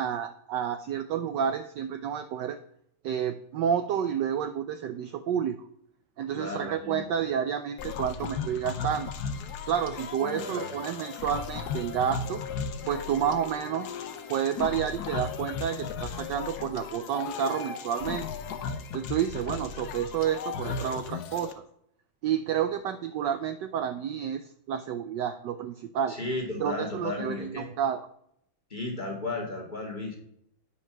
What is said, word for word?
a, a ciertos lugares siempre tengo que coger eh, moto y luego el bus de servicio público. Entonces claro, saca cuenta diariamente cuánto me estoy gastando. Claro, si tú eso le pones mensualmente el gasto, pues tú más o menos puedes variar y te das cuenta de que te estás sacando por la cuota de un carro mensualmente. Entonces tú dices, bueno, sopeso esto por otras otras cosas. Y creo que particularmente para mí es la seguridad, lo principal. Sí, total, creo que eso total, es lo que beneficia un carro. Sí, tal cual, tal cual, Luis.